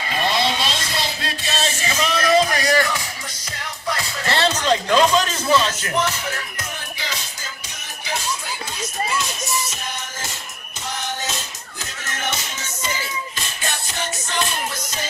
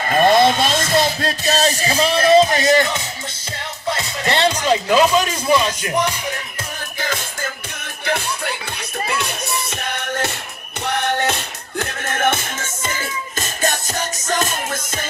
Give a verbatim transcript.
Oh, volleyball pit, guys, come on over here. Dance like nobody's watching.